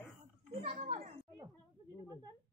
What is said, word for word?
কি জানো বল